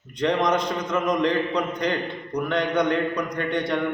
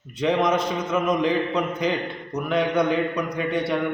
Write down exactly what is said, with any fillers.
जय महाराष्ट्र मित्रांनो, लेट पण थेट, पुन्हा एकदा लेट पण थेट या चॅनल